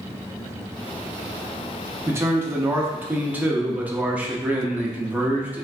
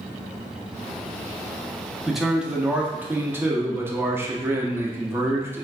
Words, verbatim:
We turned to the north between two, but to our chagrin they converged